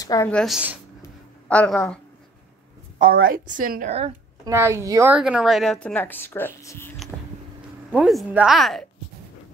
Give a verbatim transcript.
describe this. I don't know. Alright, Cinder. Now you're gonna write out the next script. What was that?